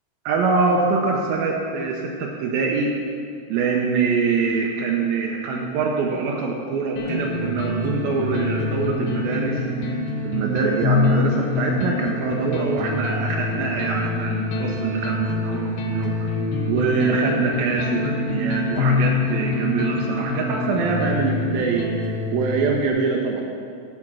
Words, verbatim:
انا افتكر سنه سته ابتدائي، لان كان كان برضه بعلاقه بالكوره وكده. كنا واخدين دور دوره المدارس. المدارس يعني المدرسه بتاعتنا كان فيها دوره واحنا اخدناها، يعني احنا الفصل اللي خدنا الدوره كله، واخدنا كاس وميداليات وحاجات جميله بصراحه. كانت احسن ايام ايام الابتدائي، وايام جميله طبعا.